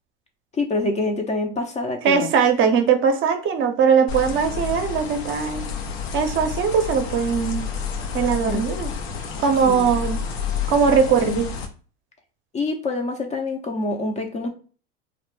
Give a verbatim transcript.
Sí, pero sí que hay gente también pasada que no. Exacto, hay gente pasada que no, pero le pueden vacilar lo que está en, en su asiento, se lo pueden quedar dormido, Sí. como, como recuerdito. Y podemos hacer también como un pequeño,